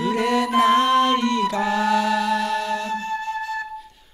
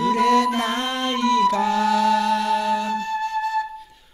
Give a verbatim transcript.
그래 나이가